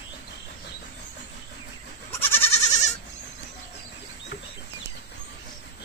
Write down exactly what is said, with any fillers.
(no speech)